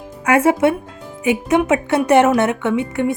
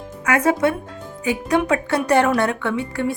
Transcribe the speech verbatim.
आज आपण एकदम पटकन तयार होणारं कमीत कमी